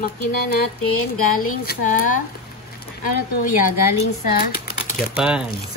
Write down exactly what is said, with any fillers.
Makina natin galing sa ano to ya, galing sa Japan.